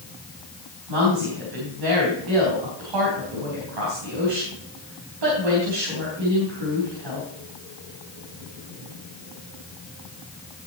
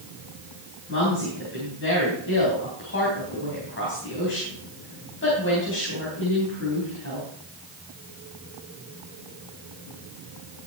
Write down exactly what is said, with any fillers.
Mumsy had been very ill a part of the way across the ocean, but went ashore in improved health.